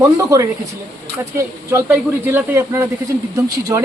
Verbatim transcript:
বন্ধ করে রেখেছিলেন। আজকে জলপাইগুড়ি জেলাতেই আপনারা দেখেছেন বিধ্বংসী ঝড়ে